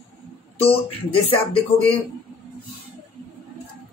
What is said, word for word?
तो जैसे आप देखोगे